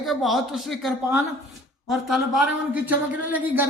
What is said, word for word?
बहुत उससे कृपान और तलवारें उनकी चमकने लगी।